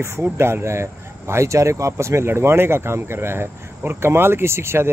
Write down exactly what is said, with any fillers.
फूट डाल रहा है, भाईचारे को आपस में लड़वाने का काम कर रहा है और कमाल की शिक्षा दे